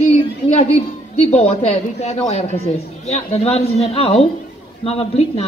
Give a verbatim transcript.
Die, ja, die, die boot, hè, die er nou ergens is. Ja, dat waren ze net al. Maar wat blijkt nou?